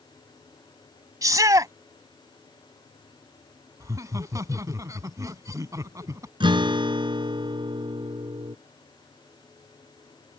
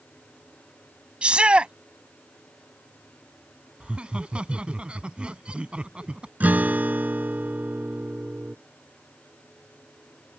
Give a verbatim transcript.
Shit!